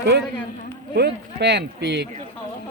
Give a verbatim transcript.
ปึ๊กปึ๊กแป้นปีก